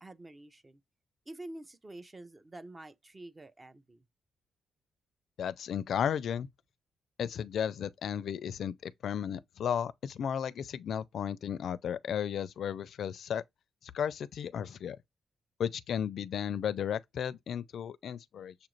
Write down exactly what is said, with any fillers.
admiration, even in situations that might trigger envy. That's encouraging. It suggests that envy isn't a permanent flaw, it's more like a signal pointing out our areas where we feel sa- scarcity or fear, which can be then redirected into inspiration.